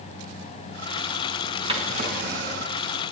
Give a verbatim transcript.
(no speech)